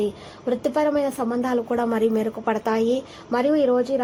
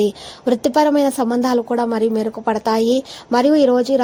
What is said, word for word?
వృత్తిపరమైన సంబంధాలు కూడా మరి మెరుగుపడతాయి. మరియు ఈరోజు